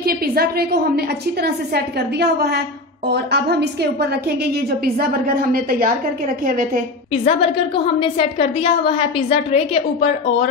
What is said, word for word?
देखिए pizza tray को हमने अच्छी तरह से सेट कर दिया हुआ है और अब हम इसके ऊपर रखेंगे ये जो पिज्जा बर्गर हमने तैयार करके रखे हुए थे। पिज्जा बर्गर को हमने सेट कर दिया हुआ है पिज्जा ट्रे के ऊपर और